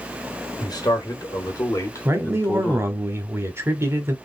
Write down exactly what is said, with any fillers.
We started a little late. Rightly or wrongly, we attributed the